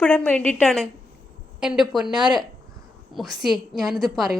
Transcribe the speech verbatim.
രക്ഷപ്പെടാൻ വേണ്ടിയിട്ടാണ് എൻ്റെ പൊന്നാര മുസ്സിയെ ഞാനിത് പറയും.